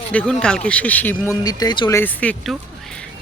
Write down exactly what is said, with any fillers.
দেখুন কালকে সেই শিব মন্দিরটায় চলে এসেছি একটু,